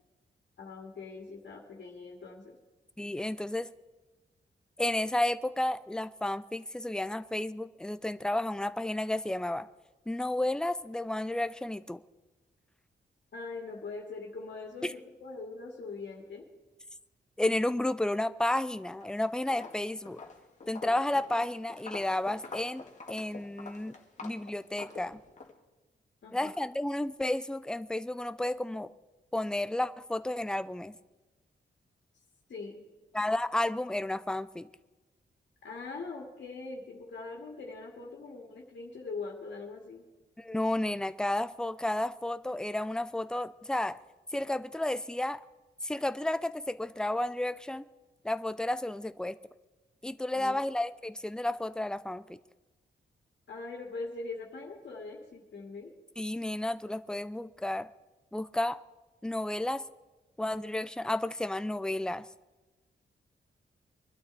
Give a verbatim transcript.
Ah, ok, sí estaba pequeña entonces. Sí, entonces en esa época las fanfics se subían a Facebook, entonces tú entrabas a una página que se llamaba Novelas de One Direction y tú. Ay, no puede ser. Y como de esos grupos, ellos lo subían, ¿qué? En Era un grupo, era una página, era una página de Facebook. Tú entrabas a la página y le dabas en, en biblioteca. ¿Sabes Ajá. que antes uno en Facebook, en Facebook uno puede como poner las fotos en álbumes? Sí. Cada álbum era una fanfic. Ah, ok. Tipo, cada álbum tenía la foto como un screenshot de WhatsApp, algo así. No, nena, cada, fo- cada foto era una foto, o sea, si el capítulo decía, si el capítulo era que te secuestraba One Direction, la foto era solo un secuestro. Y tú le dabas y la descripción de la foto era la fanfic. Ay, no puede ser. Y esas páginas todavía existen, ¿ves? Sí, nena, tú las puedes buscar. Busca novelas One Direction. Ah, porque se llaman novelas.